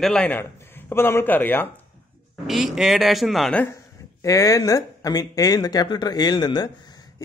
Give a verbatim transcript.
ലൈനാണ്. അപ്പോൾ നമ്മൾക്കറിയാം ഈ എ ഡാഷിൽ നിന്നാണ് എ എന്ന് ഐ മീൻ എയിൽ നിന്ന് ക്യാപിറ്റൽ ലെറ്റർ എയിൽ നിന്ന്